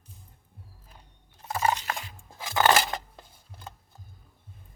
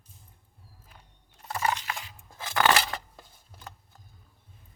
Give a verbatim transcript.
(no speech)